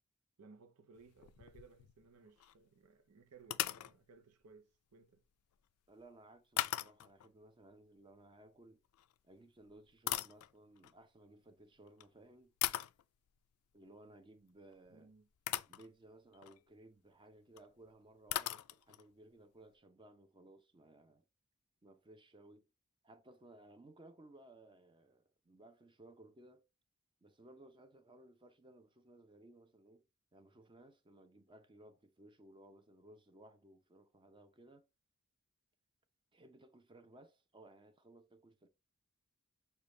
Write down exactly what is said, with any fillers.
لما احطه في الرغيف او حاجه كده بحس ان انا مش مكروت، ما اكلتش كويس. وانت؟ لا انا عكسك بصراحه، انا احب مثلا انزل لو انا هاكل اجيب سندوتش شاورما اصلا احسن ما اجيب فتة شاورما، فاهم؟ اللي هو انا هجيب بيتزا مثلا او كريب حاجه كده اكلها مره واحده، حاجه كبيره كده اكلها تشبعني وخلاص، ما ما فريش اوي. حتى اصلا انا ممكن اكل بقى بقفل شويه اكل كده، بس برضه ساعات في حوار الفرش ده انا بشوف ناس غريبه مثلا ايه، يعني بشوف ناس لما تجيب اكل اللي هو بتفرشه واللي هو مثلا رز لوحده وفراخ لوحدها وكده، تحب تاكل فراخ بس، او يعني تخلص تاكل فراخ